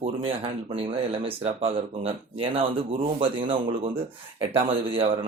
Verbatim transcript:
பொறுமையாக ஹேண்டில் பண்ணிங்கன்னா எல்லாமே சிறப்பாக இருக்குங்க. ஏன்னா வந்து குருவும் பார்த்தீங்கன்னா உங்களுக்கு வந்து எட்டாம் அதிபதியாக வரணும்.